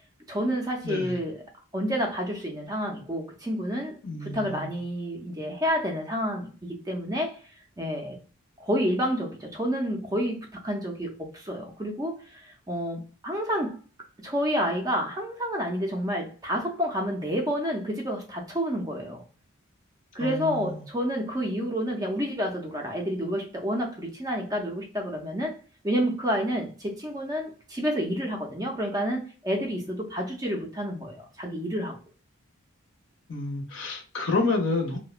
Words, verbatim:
저는 네네. 사실 언제나 봐줄 수 있는 상황이고 그 친구는 부탁을 음. 많이 인제 해야 되는 상황이기 때문에 예 거의 일방적이죠. 저는 거의 부탁한 적이 없어요. 그리고 어 항상 그 저희 아이가 항상은 아닌데 정말 다섯 번 가면 네 번은 그 집에 가서 다 쳐오는 거예요. 그래서 어. 저는 그 이후로는 그냥 "우리 집에 와서 놀아라." 애들이 놀고 싶다 워낙 둘 이 친하니까 놀고 싶다 그러면은 왜냐면 그 아이는 제 친구는 집에서 일을 하거든요. 그러니까는 애들이 있어도 봐주지를 못하는 거예요, 자기 일을 하고. 음. 그러면은 혹